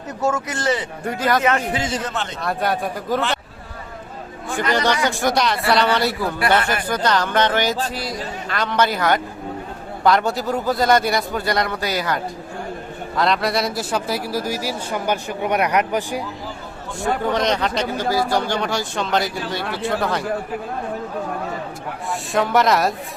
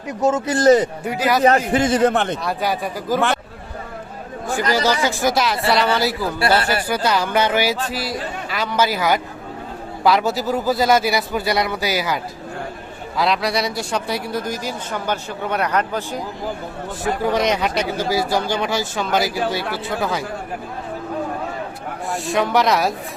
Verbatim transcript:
গরু কিনলে দুইটি হাঁস ফ্রি দিবে মালিক। আচ্ছা আচ্ছা, তো গরু। সুপ্রিয় দর্শক শ্রোতা, আসসালামু আলাইকুম। দর্শক শ্রোতা, আমরা রয়েছি আমবাড়ি হাট, পার্বতীপুর উপজেলা, দিনাজপুর জেলার মধ্যে এই হাট। আর আপনারা জানেন যে সপ্তাহে কিন্তু দুই দিন, সোমবার শুক্রবারে হাট বসে। শুক্রবারের হাটটা কিন্তু বেশ জমজমাট হয়, সোমবারে কিন্তু একটু ছোট হয়। সোমবার আজ